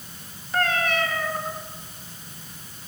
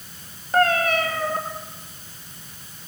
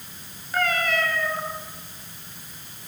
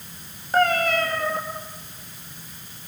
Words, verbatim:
(no speech)